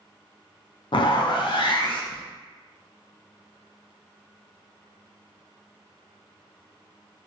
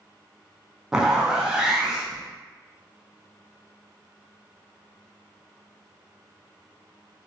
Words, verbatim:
(no speech)